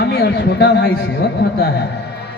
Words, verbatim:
और छोटा भाई सेवक होता है।